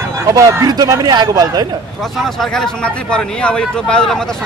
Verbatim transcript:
अब विरुद्धमा पनि आगो बाल्छ हैन प्रश्न सरकारले समात्नै पर्यो नि अब यो टोपबहादुरलाई मात्र